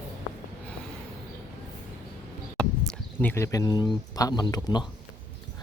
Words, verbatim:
นี่ก็จะเป็นพระมณฑปเนาะ